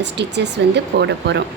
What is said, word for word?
Stitches வந்து போட போகிறோம்.